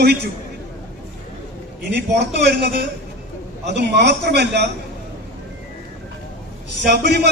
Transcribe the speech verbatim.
ഹിച്ചു ഇനി പുറത്തു വരുന്നത് അതും മാത്രമല്ല ശബരിമല